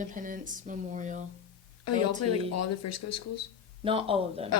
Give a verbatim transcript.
Independence, Memorial. Oh, L T. Y'all play like all the Frisco schools? Not all of them. Oh.